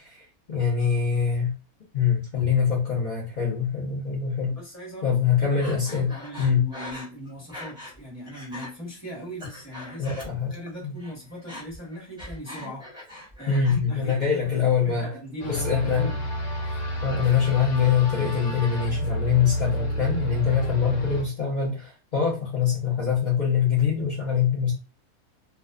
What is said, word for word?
يعني مم. خليني أفكر معاك. حلو حلو حلو حلو. بس عايز طب اعرف هكمل كده الأسئلة. مم. ال- يعني المواصفات، يعني انا ما بفهمش فيها قوي، بس يعني عايز لا. السعر ده تكون مواصفاتها كويسه من ناحيه يعني سرعه، آه من مم. أنا ناحيه جاي لك الأول بقى. آه دي بص مثلا. إحنا أنا ماشي معاك بطريقة الإليمينيشن، عمالين نستبعد، فاهم يعني؟ أنت مثلا معاك كل المستعمل أه، فخلاص إحنا حذفنا كل الجديد وشغالين في المستقبل.